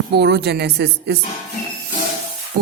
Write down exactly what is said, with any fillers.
porogenesis is